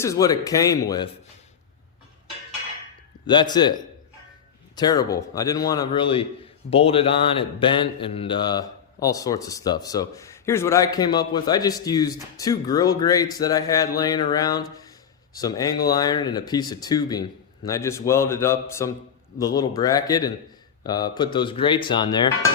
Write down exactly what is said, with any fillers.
is what it came with. That's it. Terrible. I didn't want to really bolt it on. It bent and uh, all sorts of stuff. So here's what I came up with. I just used two grill grates that I had laying around, some angle iron and a piece of tubing. And I just welded up some the little bracket and uh, put those grates on there.